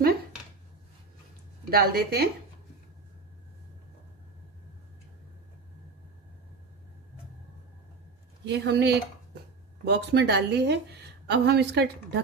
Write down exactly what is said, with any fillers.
में डाल देते हैं। ये हमने एक बॉक्स में डाल ली है। अब हम इसका ढक